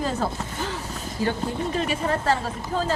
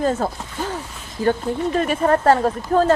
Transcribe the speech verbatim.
면서 이렇게 힘들게 살았다는 것을 표현하는